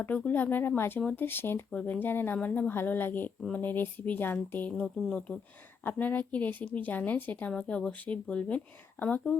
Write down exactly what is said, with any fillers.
ফটোগুলো আপনারা মাঝে মধ্যে সেন্ড করবেন। জানেন আমার না ভালো লাগে মানে রেসিপি জানতে, নতুন নতুন। আপনারা কি রেসিপি জানেন সেটা আমাকে অবশ্যই বলবেন। আমাকেও